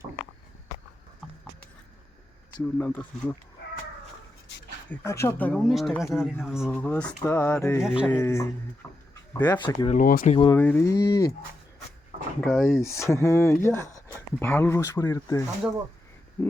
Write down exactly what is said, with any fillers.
চুর নাম তো শুধু এক সপ্তাহ উনিশ টাকা স্যালারি না অবস্থা রে ব্যবসা কি লস নি বলো রে গাইস ইয়া ভালো রোজ পরে এরতে